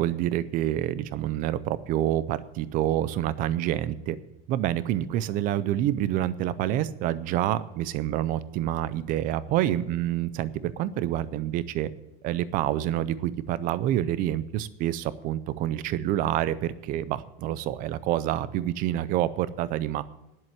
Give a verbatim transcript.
vuol dire che, diciamo, non ero proprio partito su una tangente. Va bene, quindi questa degli audiolibri durante la palestra già mi sembra un'ottima idea. Poi, mhmm, senti, per quanto riguarda invece, ehm, le pause, no, di cui ti parlavo, io le riempio spesso appunto con il cellulare perché, bah, non lo so, è la cosa più vicina che ho a portata di mano.